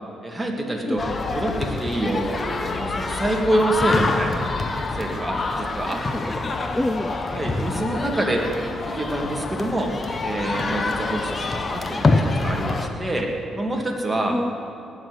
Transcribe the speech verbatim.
え、入ってた人、戻ってきていいよっていう、再雇用制度みたいな制度が実はあって、はい、その中で行けたんですけども、えー、実は落ちてしまったというのがありまして、もう一つは、